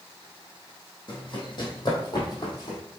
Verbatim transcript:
(no speech)